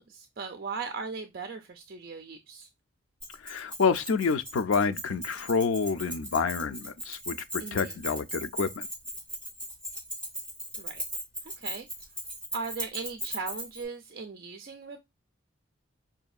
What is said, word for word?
S- But why are they better for studio use? Well, studios provide controlled environments which Mm-hmm. protect delicate equipment. Right. Okay. Are there any challenges in using